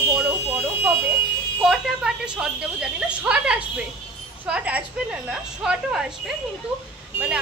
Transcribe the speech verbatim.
বড় বড় হবে। কটা পাটে শর্ট দেবো জানি না, শর্ট আসবে শর্ট আসবে না না শর্টও আসবে, কিন্তু মানে